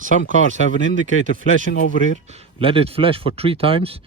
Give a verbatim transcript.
Some cars have an indicator flashing over here. Let it flash for three times.